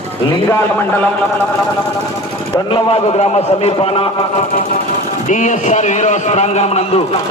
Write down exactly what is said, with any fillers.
లింగాల మండలం దొండ్లవాగు గ్రామ సమీపాన డిఎస్ఆర్ ఏరోస్ ప్రాంగణం నందు